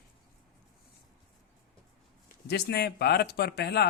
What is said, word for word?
जिसने भारत पर पहला